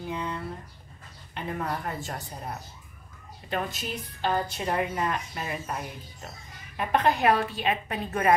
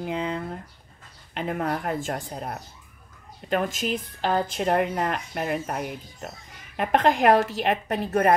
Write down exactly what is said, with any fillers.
ng ano mga ka-Diyos sarap. Itong cheese uh, cheddar na meron tayo dito. Napaka-healthy at panigurado